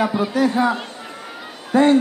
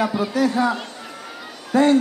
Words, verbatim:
La proteja. Ten